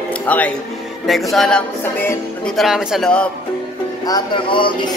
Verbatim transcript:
Okay. Dahil gusto ko lang sabihin, nandito na kami sa loob. After all this